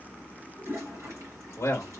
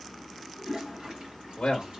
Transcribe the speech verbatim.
Well,